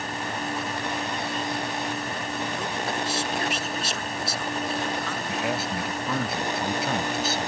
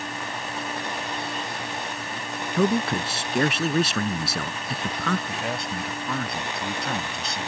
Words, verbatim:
Toby could scarcely restrain himself. If you promptly asked me to urge you to return to sea.